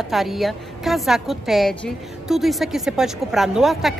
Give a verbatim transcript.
Casaco Ted, tudo isso aqui você pode comprar no atacado.